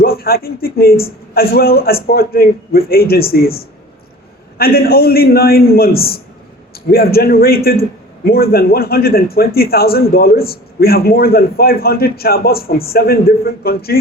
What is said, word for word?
growth hacking techniques, as well as partnering with agencies. And in only nine months, we have generated more than one hundred twenty thousand dollars. We have more than five hundred chatbots from seven different countries.